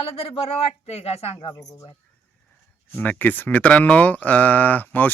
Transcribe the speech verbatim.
मला तरी बरं वाटतंय का सांगा बघू. नक्कीच मित्रांनो, मावशी